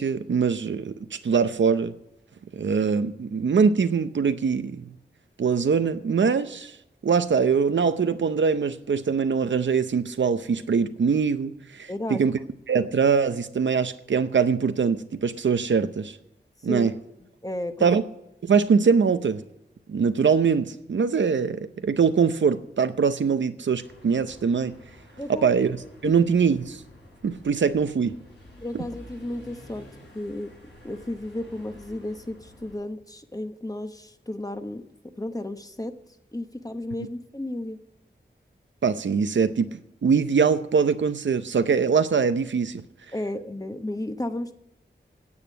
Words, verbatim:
que- mas eh, de estudar fora, eh, mantive-me por aqui pela zona, mas lá está, eu na altura ponderei, mas depois também não arranjei assim pessoal fixe para ir comigo, fiquei um Exato. bocadinho de pé atrás, isso também acho que é um bocado importante, tipo as pessoas certas, não Sim, é? é, Tá bem, concordo. vais conhecer malta, naturalmente, mas é aquele conforto, de estar próximo ali de pessoas que conheces também. Por Ah pá, acaso, eu, eu não tinha isso, por isso é que não fui. por acaso eu tive muita sorte que eu fui viver para uma residência de estudantes em que nós tornarmos, pronto, éramos sete e ficámos mesmo de família. Pá, sim, isso é tipo o ideal que pode acontecer, só que é- lá está, é difícil. É, é, e estávamos